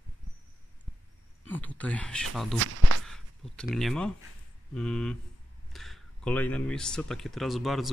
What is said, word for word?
No tutaj śladu po tym nie ma. Kolejne miejsce, takie teraz bardzo